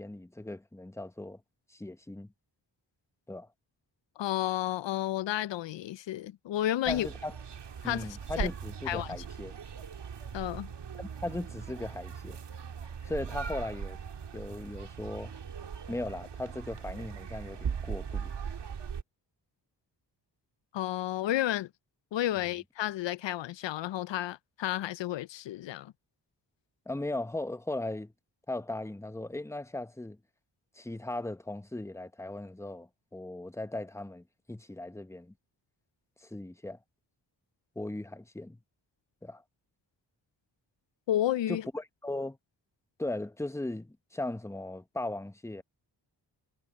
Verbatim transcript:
眼里这个可能叫做血腥，对吧？哦哦，我大概懂你意思。我原本以为他他只是开玩笑，嗯，他就只是个海鲜，所以他后来有有有说没有啦，他这个反应好像有点过度。哦，我原本我以为他只是在开玩笑，然后他他还是会吃这样。啊，没有后后来他有答应，他说，诶，那下次其他的同事也来台湾的时候，我我再带他们一起来这边吃一下活鱼海鲜，对吧？活鱼就不会说，对啊，就是像什么霸王蟹